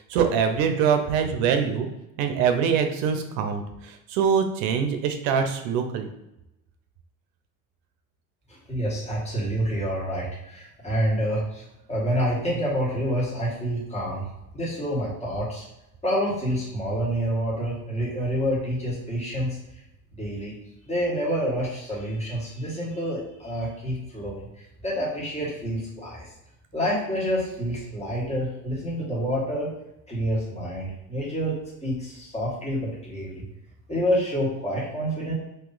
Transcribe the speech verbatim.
So every drop has value and every actions count. So change starts locally. Yes, absolutely, you're right. And uh, uh, when I think about rivers, I feel calm. They slow my thoughts. Problem feels smaller near water. Ri- a river teaches patience daily. They never rush solutions. They simple uh, keep flowing. That appreciate feels wise. Life pressures feels lighter. Listening to the water clears mind. Nature speaks softly but clearly. Rivers show quiet confidence.